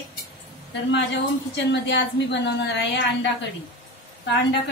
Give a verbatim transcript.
तर माझ्या ओम किचन मध्ये आज मी बनवणार आहे अंडा कढी. तर अंडा